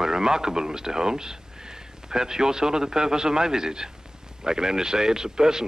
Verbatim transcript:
Well, remarkable, Mister Holmes. Perhaps your soul are the purpose of my visit. I can only say it's a personal